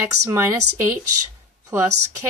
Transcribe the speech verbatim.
x minus h plus k.